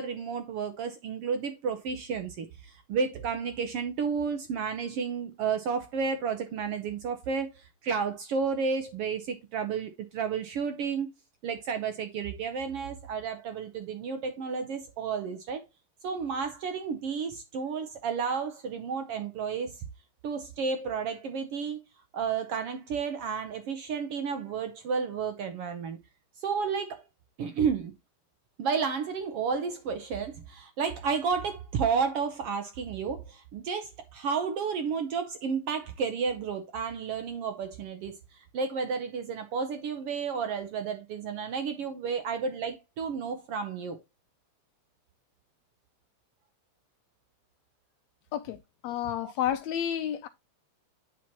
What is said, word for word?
remote workers include the proficiency with communication tools, managing uh, software, project managing software, cloud storage, basic trouble troubleshooting, like cybersecurity awareness, adaptable to the new technologies, all this, right? So mastering these tools allows remote employees to stay productivity, uh, connected and efficient in a virtual work environment. So like while answering all these questions, like I got a thought of asking you, just how do remote jobs impact career growth and learning opportunities, like whether it is in a positive way or else whether it is in a negative way. I would like to know from you. Okay. Uh, firstly,